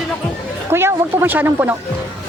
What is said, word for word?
Kuya, wag po masyadong puno.